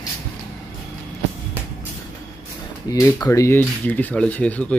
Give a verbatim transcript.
ये खड़ी है जी टी साढ़े छः सौ। तो